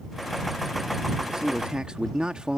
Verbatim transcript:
Single tax would not fall